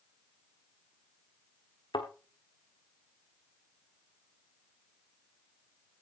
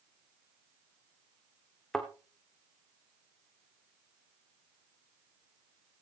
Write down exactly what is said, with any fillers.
(no speech)